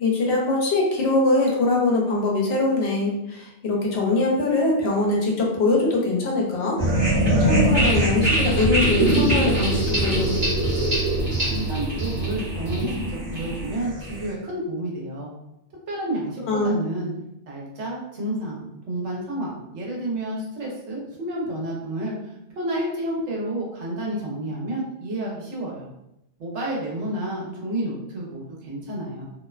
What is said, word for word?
일주일에 한 번씩 기록을 돌아보는 방법이 새롭네. 이렇게 정리한 표를 병원에 직접 보여줘도 괜찮을까? 참고할 만한 양식이나 의료진이 선호하는 방식도 궁금해. 건강 기록을 병원에 직접 보여주면 진료에 큰 도움이 돼요. 특별한 아, 양식보다는 날짜, 증상, 동반 상황, 예를 들면 스트레스, 수면 변화 등을 표나 일지 형태로 간단히 정리하면 이해하기 쉬워요. 모바일 메모나 종이 노트 모두 괜찮아요.